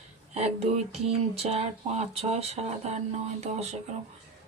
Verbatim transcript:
এক দুই তিন চার পাঁচ ছয় সাত আট নয় দশ এগারো